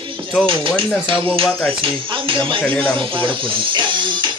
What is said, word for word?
To wannan sabuwar waka ce da muka rera muku, barku ji.